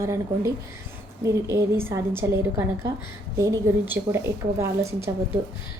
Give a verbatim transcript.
అనుకోండి మీరు ఏది సాధించలేరు కనుక దేని గురించి కూడా ఎక్కువగా ఆలోచించవద్దు.